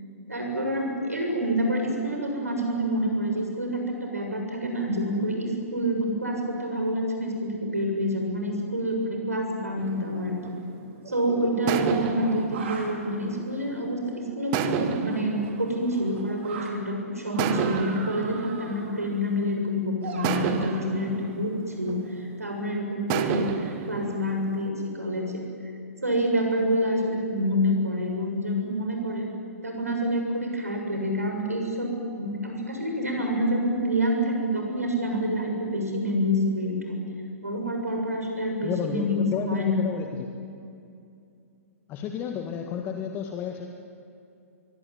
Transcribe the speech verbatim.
তারপর এরকমই। তারপর স্কুলের কথা মাঝে, মাঝে মনে পড়ে যে স্কুলে থাকতে একটা ব্যাপার থাকে না? যে মনে করি স্কুল ক্লাস করতে ভালো লাগছে না, স্কুল থেকে বের হয়ে যাবো। মানে স্কুল মানে ক্লাস বাঙ্ক দেওয়া আরকি। সো ওইটা মনে হয় দুই তিন বার এরকম মানে স্কুলের অবস্থা স্কুলে খুব মানে কঠিন ছিল। খারাপ অবস্থা ওটা খুব সহজ ছিল। কিন্তু কলেজে থাকতে আমরা ফ্রেন্ডরা মিলে এরকম করতাম। দশ জনের একটা গ্রুপ ছিল। তো আমরা এরকম করে ক্লাস বাঙ্ক দিয়েছি কলেজে। সো এই ব্যাপারগুলো আসলে খুব মনে পড়ে এবং যখন মনে পড়ে তখন আসলে খুবই খারাপ লাগে। কারণ এইসব উম আস আসলে কি জানো? আমরা যখন ইয়াং থাকি তখনই আসলে আমাদের লাইফে বেশি মেমোরিজ ক্রিয়েট হয়। বড় হওয়ার পর, পর আসলে আর হ্যাঁ বেশি বন্ধু, মেমোরিজ একদম হয় ঠিক না। কথা বলেছো। আসলে কি জানো তো, মানে এখনকার দিনে তো সবাই